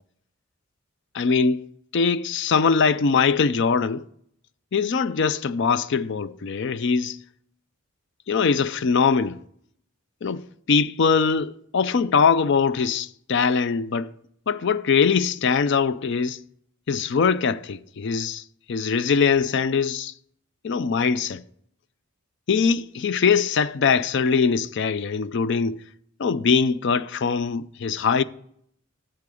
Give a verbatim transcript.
I mean, take someone like Michael Jordan. He's not just a basketball player. He's you know he's a phenomenon. You know, people often talk about his talent, but but what really stands out is his work ethic, his his resilience, and his you know mindset. He he faced setbacks early in his career, including you know being cut from his high